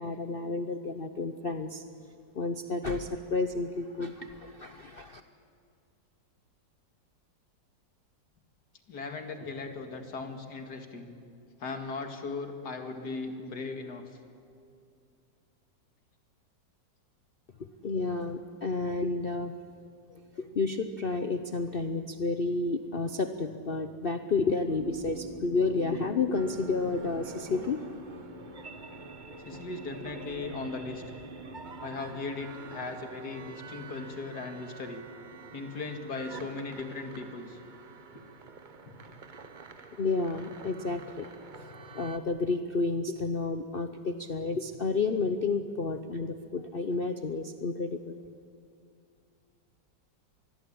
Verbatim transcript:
had a lavender galette in France once that was surprisingly good. Lavender gelato, that sounds interesting. I am not sure I would be brave enough. Yeah, and uh, you should try it sometime. It's very uh, subtle. But back to Italy, besides Puglia, have you considered uh, Sicily? Sicily is definitely on the list. I have heard it has a very distinct culture and history, influenced by so many different peoples. Yeah, exactly. Uh, the Greek ruins, the Norm architecture, it's a real melting pot, and the food I imagine is incredible.